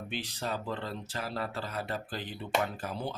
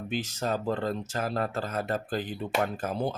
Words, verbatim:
bisa berencana terhadap kehidupan kamu